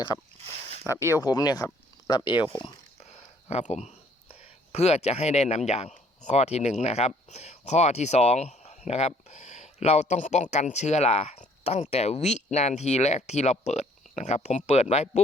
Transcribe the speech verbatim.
นะครับรับเอวผมเนี่ยครับรับเอวผมครับผมเพื่อจะให้ได้น้ำยางข้อที่หนึ่งนะครับข้อที่สองนะครับเราต้องป้องกันเชื้อราตั้งแต่วินาทีแรกที่เราเปิดนะครับผมเปิดไว้ปุ๊บ